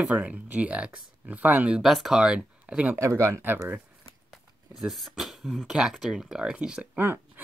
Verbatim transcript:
Ivern G X. And finally, the best card I think I've ever gotten ever is this Cacturne card. He's just like, mm.